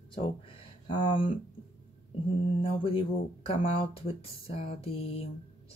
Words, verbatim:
So um, nobody will come out with uh, the